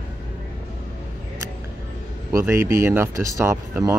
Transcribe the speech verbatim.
Will they be enough to stop the monster?